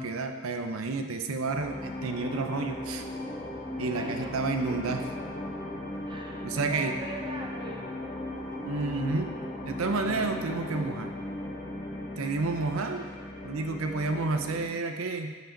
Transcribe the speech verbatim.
quedar, pero imagínate, ese barrio tenía otro rollo y la casa estaba inundada. O sea que, uh-huh. de todas maneras nos tuvimos que mojar. Teníamos mojar, lo único que podíamos hacer era que